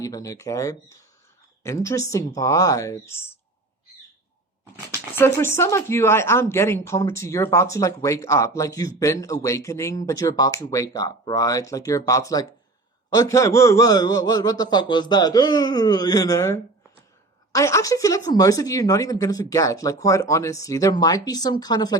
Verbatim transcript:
even, okay? Interesting vibes. So for some of you, I am getting polarity. You're about to like wake up. Like you've been awakening, but you're about to wake up, right? Like you're about to like, okay, whoa, whoa, what, what the fuck was that? Oh, you know? I actually feel like for most of you, you're not even going to forget. Like quite honestly, there might be some kind of like